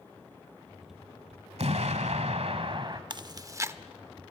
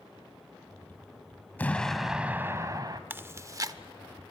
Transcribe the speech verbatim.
(no speech)